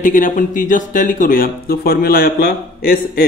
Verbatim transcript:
ठिकाणी आपण ती जस्ट टॅली करूया. जो फॉर्म्युला आहे आपला एस